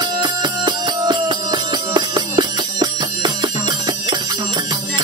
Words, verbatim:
(no speech)